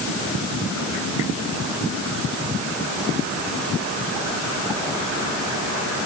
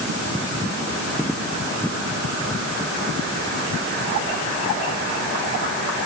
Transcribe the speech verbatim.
(no speech)